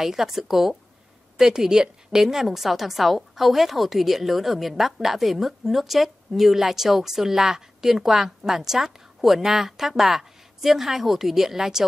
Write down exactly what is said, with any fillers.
gặp sự cố. Về thủy điện, đến ngày sáu tháng sáu, hầu hết hồ thủy điện lớn ở miền Bắc đã về mức nước chết như Lai Châu, Sơn La, Tuyên Quang, Bản Chát, Hủa Na, Thác Bà. Riêng hai hồ thủy điện Lai Châu